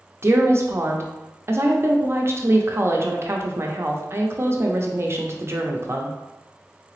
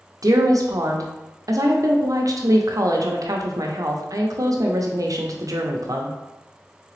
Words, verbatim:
Dear Miss Pond: As I have been obliged to leave college on account of my health, I enclose my resignation to the German Club.